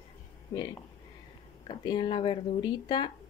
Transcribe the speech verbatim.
Miren, acá tienen la verdurita